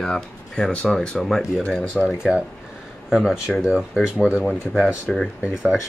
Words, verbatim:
uh, Panasonic, so it might be a Panasonic cap. I'm not sure though. There's more than one capacitor manufacturer.